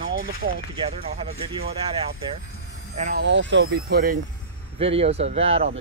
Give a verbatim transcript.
all in the fall together, and I'll have a video of that out there. And I'll also be putting videos of that on the